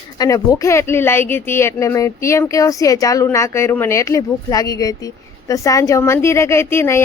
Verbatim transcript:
અને ભૂખે એટલી લાગી હતી એટલે મેં ટીએમ કેઓસી ચાલુ ના કર્યું, મને એટલી ભૂખ લાગી ગઈ હતી. તો સાંજે મંદિરે ગઈ હતી ને